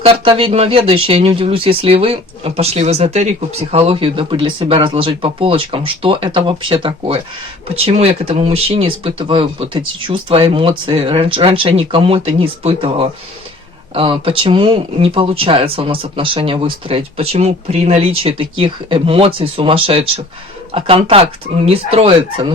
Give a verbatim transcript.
Карта ведьма ведающая. Я не удивлюсь, если вы пошли в эзотерику, психологию, дабы для себя разложить по полочкам, что это вообще такое. Почему я к этому мужчине испытываю вот эти чувства, эмоции. Раньше, раньше я никому это не испытывала. Почему не получается у нас отношения выстроить? Почему при наличии таких эмоций сумасшедших, а контакт не строится?